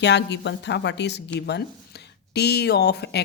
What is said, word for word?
क्या गिवन था, what is given, T of